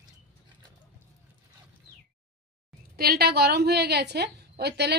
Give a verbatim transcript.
তেলটা গরম হয়ে গেছে, ওই তেলে